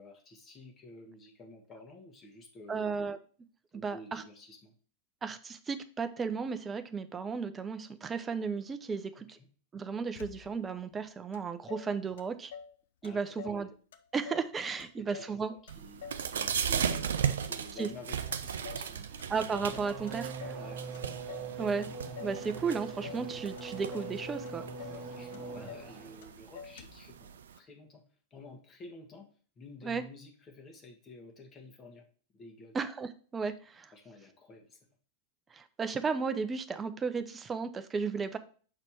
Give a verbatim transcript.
artistique, heu, musicalement parlant ou c'est juste, heu, Heu, pour bah, le art divertissement? artistique, pas tellement, mais c'est vrai que mes parents, notamment, ils sont très fans de musique et ils écoutent OK. vraiment des choses différentes. Bah, mon père, c'est vraiment un gros fan de rock. Il va Ah souvent à d d'accord. il va Pourquoi tu souvent crois qu'il qu'il a Qui une appétence à ce point? Ah, par rapport à ton père? Ouais. Ouais, bah, c'est cool, hein, franchement, tu tu découvres des choses, quoi. Franchement, ouais, le le rock, j'ai kiffé pendant très longtemps. Pendant très longtemps, l'une de mes Ouais. musiques préférées, ça a été Hotel California des Eagles. Ouais. Franchement, elle est incroyable celle-là. Bah, je sais pas, moi, au début, j'étais un peu réticente parce que je voulais pas